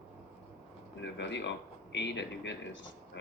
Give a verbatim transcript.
And the value of a that you get is